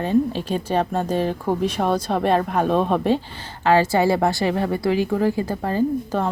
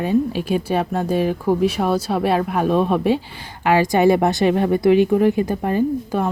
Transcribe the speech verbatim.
পারেন। এক্ষেত্রে আপনাদের খুবই সহজ হবে আর ভালো হবে, আর চাইলে বাসায় এভাবে তৈরি করেও খেতে পারেন। তো